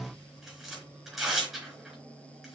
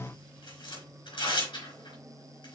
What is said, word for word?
(no speech)